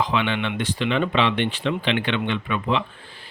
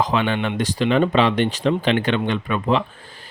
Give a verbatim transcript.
ఆహ్వానాన్ని అందిస్తున్నాను. ప్రార్థించుదాం. కనికరం గల ప్రభువా,